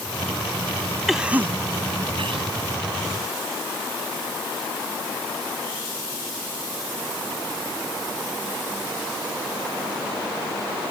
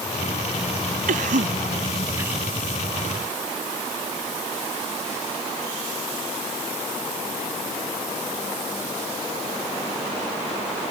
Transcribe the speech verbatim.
(no speech)